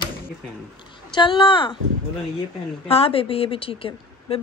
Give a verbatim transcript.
ये पहन चलना बोला ये पहन हाँ बेबी ये भी ठीक है।